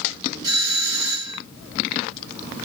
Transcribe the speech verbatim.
(no speech)